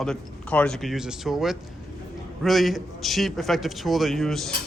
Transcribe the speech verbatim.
other cars you could use this tool with. Really cheap, effective tool to use